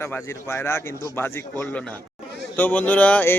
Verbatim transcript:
বাজির পায়রা কিন্তু বাজি করলো না। তো বন্ধুরা এই